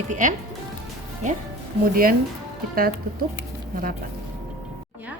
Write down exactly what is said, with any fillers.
A T M ya. Kemudian kita tutup rapat ya.